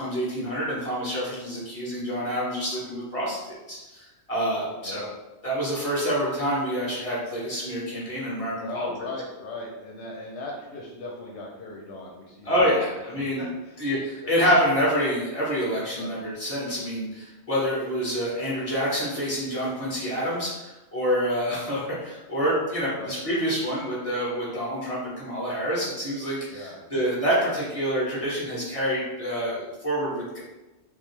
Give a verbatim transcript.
eighteen hundred, and Thomas Jefferson is accusing John Adams of sleeping with prostitutes. Uh, so Yeah. that was the first ever time we actually had like a smear campaign in American Oh, politics. right, right, and that and that tradition definitely got carried on. We see Oh that yeah, I mean, the, it happened in every every election ever since. I mean, whether it was uh, Andrew Jackson facing John Quincy Adams, or uh, or, or you know this previous one with uh, with Donald Trump and Kamala Harris, it seems like yeah. the that particular tradition has carried uh, forward with